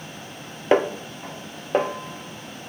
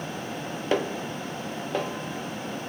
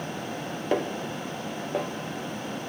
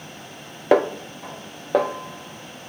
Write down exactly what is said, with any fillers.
(no speech)